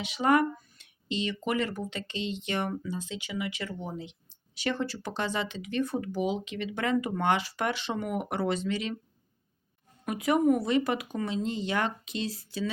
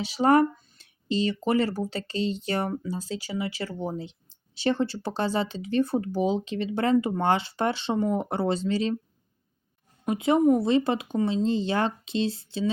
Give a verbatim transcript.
йшла, і колір був такий насичено-червоний. Ще хочу показати дві футболки від бренду Маш в першому розмірі. У цьому випадку мені якість не